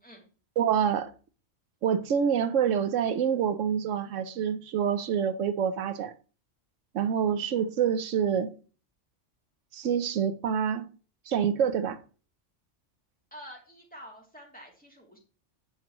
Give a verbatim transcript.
我我今年会留在英国工作，还是说是回国发展？然后数字是七十八，选一个对吧？呃，一到三百七十五，